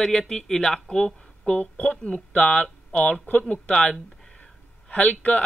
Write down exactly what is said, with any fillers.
अक्सरियती इलाकों को खुद मुख्तार और खुद मुख्तार हल्का